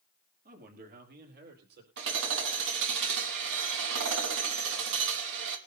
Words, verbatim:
I wonder how he inherited such...